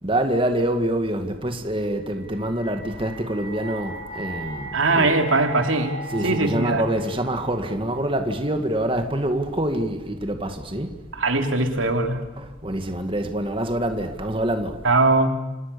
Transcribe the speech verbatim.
Dale, dale, obvio, obvio. Después eh, te, te mando al artista este colombiano. eh, Ah, eh, epa, epa, sí. sí, Sí, sí, sí, ya sí, me acordé. dale. Se llama Jorge. No me acuerdo el apellido, pero ahora después lo busco y, y te lo paso, ¿sí? Ah, listo, listo, de vuelta. Buenísimo, Andrés. Bueno, abrazo grande. Estamos hablando. Chao.